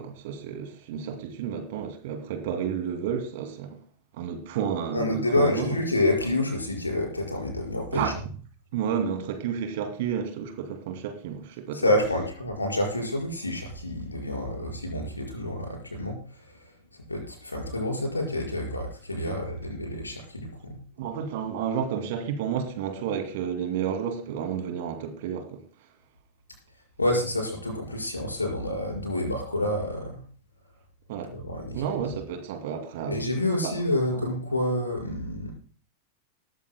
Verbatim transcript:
Ça, c'est c'est une certitude maintenant. Est-ce qu'après Paris, ils le veulent? Ça, c'est un, un autre point, Un un autre autre point à débat, j'ai voir. vu qu'il y a Akiliouche aussi qui avait peut-être envie de devenir coach. Ouais, mais entre Akiouf et Cherki, euh, je t'avoue, je préfère prendre Cherki, moi. Je sais pas toi. Ça, je crois qu'il faut prendre Cherki, surtout si Cherki devient euh, aussi bon qu'il est toujours là actuellement. Ça peut être faire une très grosse attaque avec avec Kvaratskhelia, Dembélé et Cherki du coup. Bon, en fait, un, un joueur comme Cherki, pour moi, si tu l'entoures avec euh, les meilleurs joueurs, ça peut vraiment devenir un top player, quoi. Ouais, c'est ça, surtout qu'en plus, si en seul on a Doué et Barcola, euh, on Ouais. peut avoir une équipe. Non, ouais, ça peut être sympa. Après, euh, Et j'ai vu aussi bah, euh, comme quoi. euh,